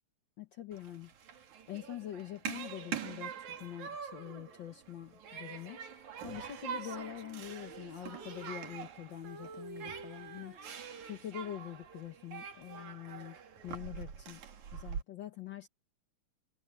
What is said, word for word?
E, tabii yani. En son Z Japonya'da yirmi dört güne ç eee, çalışma durumu. Ya, bir şekilde bir yerlerden duyuyoruz yine Avrupa'da bir yer ülkeden, Japonya'da falan. Hani, Türkiye'de de duyduk biliyorsun, eee, memurlar için özellikle. Zaten her ş